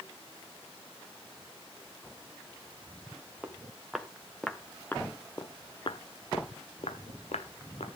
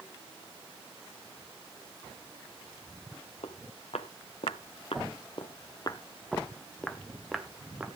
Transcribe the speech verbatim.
(no speech)